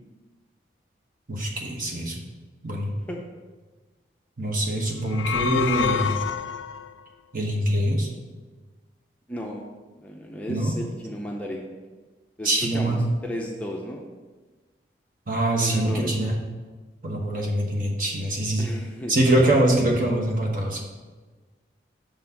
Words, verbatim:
Acho que sí, eso. Bueno, no sé, supongo que el inglés, No, no, no, no es el ¿no? chino mandarín. Entonces China. escuchamos tres dos, ¿no? Ah, sí, porque Uno, China, por la población que tiene China, sí, sí, sí. Sí, creo que vamos, creo que vamos empatados.